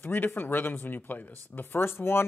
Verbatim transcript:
three different rhythms when you play this. The first one